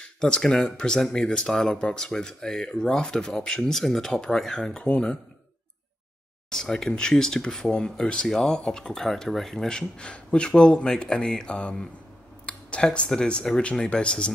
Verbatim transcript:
That's going to present me this dialog box with a raft of options in the top right hand corner. So I can choose to perform O C R, optical character recognition, which will make any um, text that is originally based as an